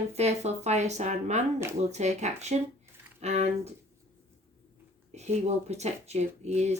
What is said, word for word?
faithful fire sign man that will take action, and he will protect you. He is